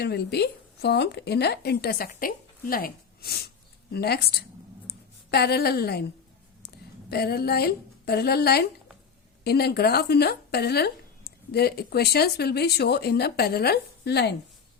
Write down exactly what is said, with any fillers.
will be formed in an intersecting line. Next, parallel line. Parallel, parallel line in a graph in a parallel, the equations will be shown in a parallel line.